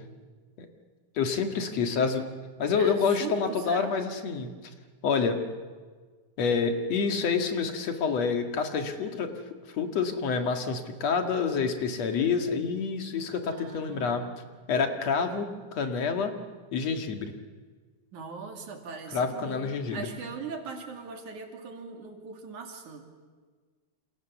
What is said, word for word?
Eu sempre esqueço, às- mas eu, eu gosto de tomar toda hora, mas assim, olha, é, isso é isso mesmo que você falou, é casca de fruta, frutas com é, maçãs picadas, é especiarias, é isso, isso que eu tava tentando lembrar. Era cravo, canela e gengibre. Nossa, parece Cravo, canela e bom. Acho que gengibre. é a única parte que eu não gostaria é porque eu não, não curto maçã.